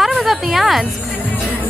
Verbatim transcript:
Paano ba sa tiyan?